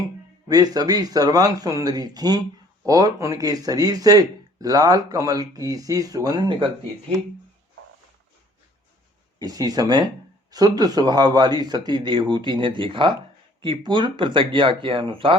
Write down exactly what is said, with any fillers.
वे सभी सर्वांग सुंदरी थीं और उनके शरीर से लाल कमल की सी सुगंध निकलती थी। इसी समय शुद्ध स्वभाव वाली सती देवहूति ने देखा कि पूर्व प्रतिज्ञा के अनुसार